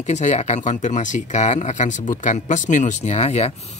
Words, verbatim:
Mungkin saya akan konfirmasikan, akan sebutkan plus minusnya ya.